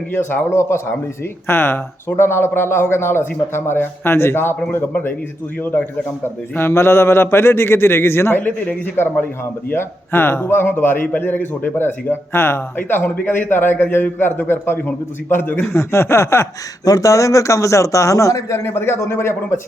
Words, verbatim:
ਗਿਆ ਸਾਂਭ ਲਓ ਆਪਾਂ ਸਾਂਭ ਲਈ ਸੀ ਹਾਂ ਤੁਹਾਡਾ ਨਾਲ ਉਪਰਾਲਾ ਹੋ ਗਿਆ ਨਾਲ ਅਸੀਂ ਮੱਥਾ ਮਾਰਿਆ ਤੇ ਗਾਂ ਆਪਣੇ ਕੋਲੇ ਗੱਭਣ ਰਹਿ ਗਈ ਸੀ ਤੁਸੀਂ ਉਹ ਡਾਕਟਰ ਦਾ ਕੰਮ ਕਰਦੇ ਸੀ ਹਾਂ ਮੈਨੂੰ ਲੱਗਦਾ ਪਹਿਲਾਂ ਪਹਿਲੇ ਟੀਕੇ ਤੇ ਰਹਿ ਗਈ ਸੀ ਨਾ ਪਹਿਲੇ ਤੇ ਰਹਿ ਗਈ ਸੀ ਕਰਮ ਵਾਲੀ ਹਾਂ ਵਧੀਆ ਉਸ ਤੋਂ ਬਾਅਦ ਹੁਣ ਦੁਬਾਰੀ ਪਹਿਲੇ ਰਹਿ ਗਈ ਛੋਟੇ ਭਰਿਆ ਸੀਗਾ ਹਾਂ ਅਸੀਂ ਤਾਂ ਹੁਣ ਵੀ ਕਹਿੰਦੇ ਸੀ ਤਾਰਾ ਕਰੀ ਜਾਵੇ ਘਰ ਜੋ ਕਿਰਪਾ ਵੀ ਹੁਣ ਵੀ ਤੁਸੀਂ ਭਰ ਜਾਓਗੇ ਹੁਣ ਤਾਂ ਉਹਦੇ ਕੰਮ ਛੱਡਤਾ ਹਨਾ ਉਹਨਾਂ ਨੇ ਵਿਚਾਰੇ ਨੇ ਵਧੀਆ ਦੋਨੇ ਵਾਰੀ ਆਪਾਂ ਨੂੰ